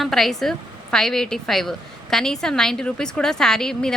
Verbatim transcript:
price five eighty five కనీసం ninety rupees కూడా శారీ మీద